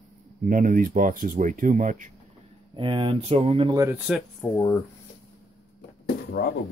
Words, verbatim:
None of these boxes weigh too much. And so I'm going to let it sit for probably